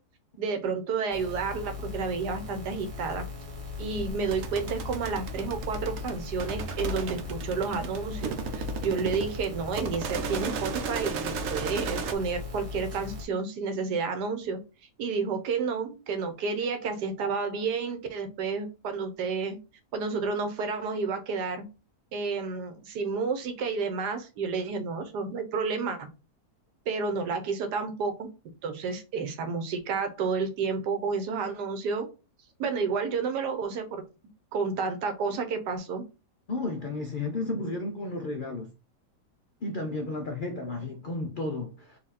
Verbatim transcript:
de pronto de ayudarla porque la veía bastante agitada. Y me doy cuenta es como a las tres o cuatro canciones en donde escucho los anuncios. Yo le dije, no, en ese tiene Spotify y puede poner cualquier canción sin necesidad de anuncios. Y dijo que no, que no quería, que así estaba bien, que después cuando usted, cuando nosotros nos fuéramos iba a quedar eh, sin música y demás. Yo le dije, no, eso no hay problema. Pero no la quiso tampoco. Entonces esa música todo el tiempo con esos anuncios, bueno, igual yo no me lo gocé por, con tanta cosa que pasó. No, y tan exigentes se pusieron con los regalos. Y también con la tarjeta, más bien con todo.